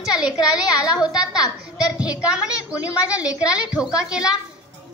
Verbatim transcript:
लेकराले आला होता ताक, तर ठेका म्हणे कोणी माझ्या लेकराले ठोका केला.